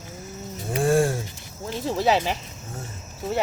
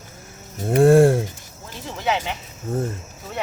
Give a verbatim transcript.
วันนี้ถือว่าใหญ่ไหมถือว่าใหญ่